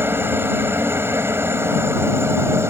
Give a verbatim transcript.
(no speech)